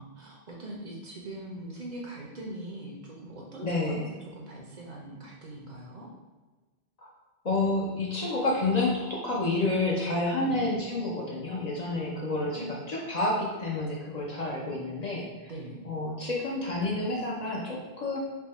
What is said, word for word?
어떤 이 지금 생긴 갈등이 조금 어떤 네. 상황에서 조금 발생한 갈등인가요? 어 이 친구가 굉장히 똑똑하고 일을 잘하는 친구거든요. 예전에 그거를 제가 쭉 봐 왔기 때문에 그걸 잘 알고 있는데 네. 어 지금 다니는 회사가 쪼끔